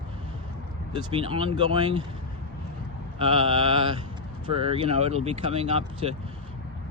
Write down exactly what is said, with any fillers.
that's been ongoing uh, for, you know, it'll be coming up to